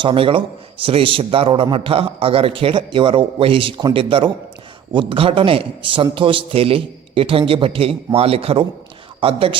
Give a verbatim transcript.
ಸ್ವಾಮಿಗಳು ಶ್ರೀ ಸಿದ್ಧಾರೂಢ ಮಠ ಅಗರಖೇಡ್ ಇವರು ವಹಿಸಿಕೊಂಡಿದ್ದರು. ಉದ್ಘಾಟನೆ ಸಂತೋಷ್ ಥೇಲಿ, ಇಠಂಗಿ ಭಟ್ಟಿ ಮಾಲೀಕರು, ಅಧ್ಯಕ್ಷ